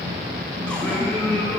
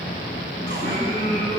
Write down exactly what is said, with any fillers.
(no speech)